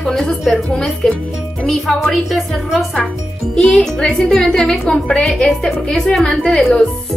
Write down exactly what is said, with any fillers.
con esos perfumes que mi favorito es el rosa. Y recientemente me compré este porque yo soy amante de los